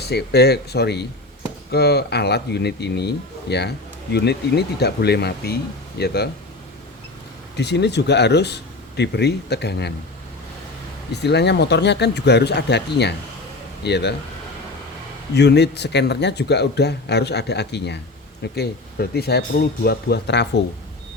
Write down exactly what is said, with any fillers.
eh sorry ke alat unit ini ya. Unit ini tidak boleh mati ya toh. Di sini juga harus diberi tegangan. Istilahnya motornya kan juga harus ada akinya ya toh. Unit scannernya juga udah harus ada akinya. Oke, berarti saya perlu dua buah trafo